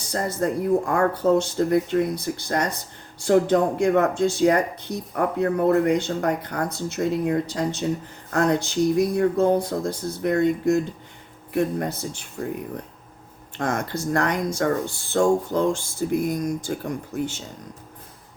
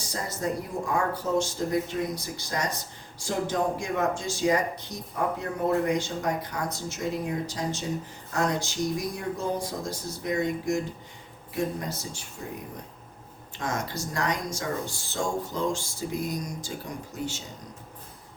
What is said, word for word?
says that you are close to victory and success. So don't give up just yet. Keep up your motivation by concentrating your attention on achieving your goal. So this is very good, good message for you. Because uh, nines are so close to being to completion.